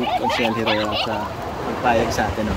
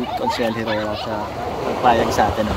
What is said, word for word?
Konsehal Herrera sa pagpayag sa atin. No?